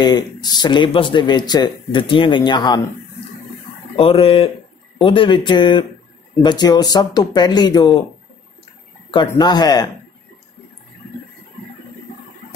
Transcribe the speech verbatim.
syllabus ਦੇ ਵਿੱਚ ਦਿੱਤੀਆਂ ਗਈਆਂ ਹਨ ਔਰ ਉਹਦੇ ਵਿੱਚ ਬੱਚਿਓ ਸਭ ਤੋਂ ਪਹਿਲੀ ਜੋ ਘਟਨਾ ਹੈ